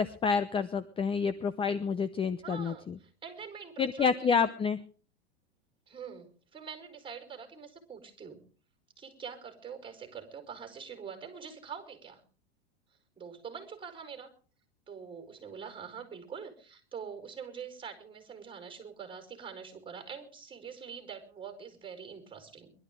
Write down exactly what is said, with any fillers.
Aspire कर सकते हैं, ये प्रोफाइल मुझे चेंज करना हाँ, चाहिए। एंड देन मैं फिर क्या इंट्रोवर्ट किया थी। आपने? हुँ, फिर मैंने डिसाइड करा कि मैं इससे पूछती हूँ, कि क्या करते हो, कैसे करते हो, कहाँ से शुरुआत है, मुझे सिखाओगे क्या? दोस्त तो बन चुका था मेरा। तो उसने बोला हाँ, हाँ, बिल्कुल। तो उसने मुझे स्टार्टिंग में समझाना शुरू करा, सिखाना शुरू करा and seriously that work is very interesting.